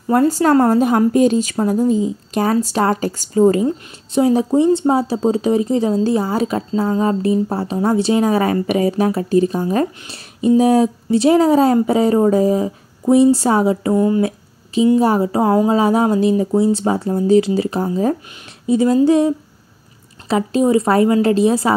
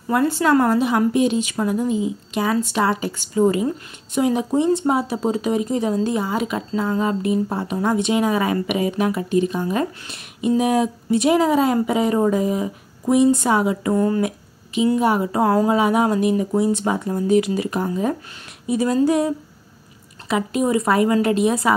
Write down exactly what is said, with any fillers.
Once நம்ம வந்து ஹம்பியை reach பண்ணதும் we can start exploring. So இந்த குயின்ஸ் பாத்தை பொறுத்த வரைக்கும் இதை வந்து யார் கட்டினாங்க அப்படின்னு பார்த்தோன்னா விஜயநகர எம்பரர் தான் கட்டியிருக்காங்க. இந்த விஜயநகர எம்பரரோட குயின்ஸ் ஆகட்டும் கிங் ஆகட்டும் அவங்களாம் தான் வந்து இந்த குயின்ஸ் பாத்தில் வந்து இருந்திருக்காங்க. இது வந்து கட்டி ஒரு ஃபைவ் ஹண்ட்ரட் இயர்ஸ்